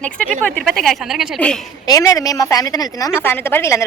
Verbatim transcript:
Next trip Tirupati guys అందరం కలిసి వెళ్తున్నాం. ఏం లేదు మేము మా ఫ్యామిలీతో వెళ్తున్నాం. మా ఫ్యామిలీతో పాటు వీళ్ళందరూ